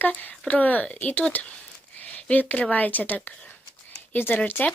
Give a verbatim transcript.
про... і тут відкривається так із рецептом.